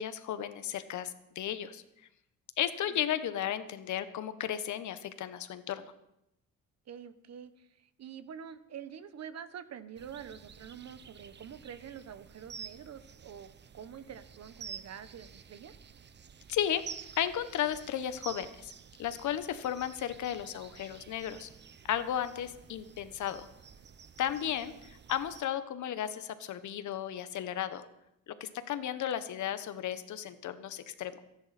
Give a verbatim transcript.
días jóvenes cerca de ellos. Esto llega a ayudar a entender cómo crecen y afectan a su entorno. Ok, ok. Y bueno, ¿el James Webb ha sorprendido a los astrónomos sobre cómo crecen los agujeros negros o cómo interactúan con el gas y las estrellas? Sí, ha encontrado estrellas jóvenes, las cuales se forman cerca de los agujeros negros, algo antes impensado. También ha mostrado cómo el gas es absorbido y acelerado, lo que está cambiando las ideas sobre estos entornos extremos.